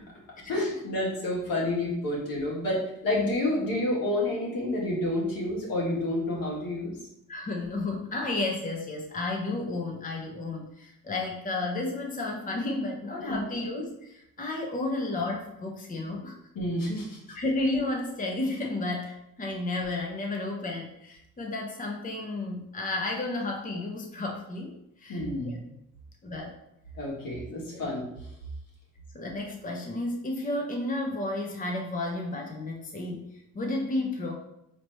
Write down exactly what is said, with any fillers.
That's so funnily put, you know. But like, do you do you own anything that you don't use or you don't know how to use? No. Ah, yes, yes, yes. I do own. I do own. Like, uh, this would sound funny, but not how to use. I own a lot of books, you know. Hmm. I really want to study them, but I never, I never open it. So that's something uh, I don't know how to use properly. Yeah. Hmm. Well, Okay, that's fun. so the next question is, if your inner voice had a volume button, let's say, would it be pro?